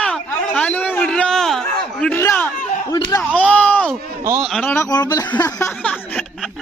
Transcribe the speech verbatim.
ആലുവ വിടറാ വിടറാ വിടറാ ഓ ഓ എടാ എടാ കുഴപ്പമില്ല.